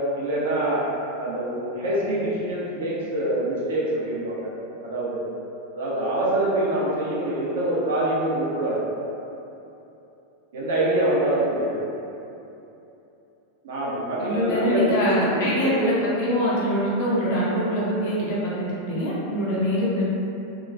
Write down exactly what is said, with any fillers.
இல்லன்னா அந்த hasty decisions maths mistakes அப்படின்னுவாங்க. அதாவது அதாவது அவசரத்தில் நாம் செய்யும் எந்த ஒரு காரியமும் உருப்படாது. எந்த ஐடியா வந்தாலும் சரி அது. நான் அப்படி இவ்ளோ பண்ணது நேரம் நீங்க எனக்கு ஐடியாக்கள பத்தியும், அதில இருக்க உங்களோட அனுபவங்கள பத்தி என்கிட்ட பகிர்ந்துக்கிட்டீங்க. உங்களோட நேரத்திற்கு